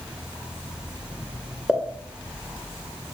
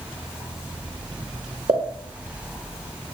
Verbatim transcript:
(no speech)